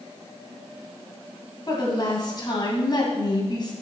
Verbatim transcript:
For the last time, let me be